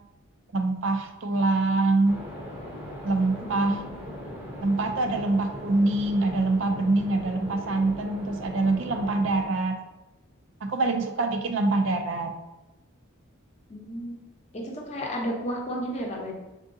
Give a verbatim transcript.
lempah tulang, lempah lempah itu ada lempah kuning, ada lempah bening, ada lempah santan, terus ada lagi lempah darat. Aku paling suka bikin lempah darat. Hmm. Itu tuh kayak ada kuah-kuah gitu ya Kak Ben?